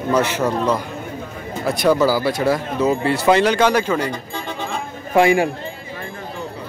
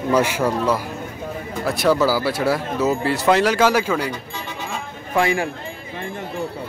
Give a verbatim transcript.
माशाल्लाह। अच्छा बड़ा बछड़ा है, दो बीस फाइनल कहाँ तक छोड़ेंगे? फाइनल फाइनल दो का